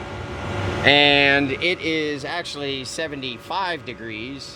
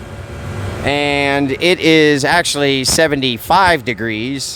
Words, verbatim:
And it is actually seventy-five degrees.